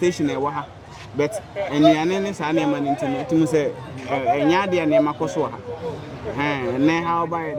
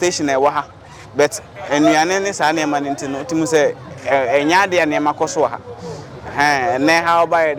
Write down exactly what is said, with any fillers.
station e wa ha but enuane ne sa ne ma ne ntino timu se enya de ne makoso ha eh ne how by